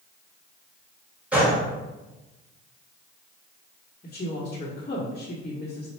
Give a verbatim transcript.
If she lost her cook, she'd be Missus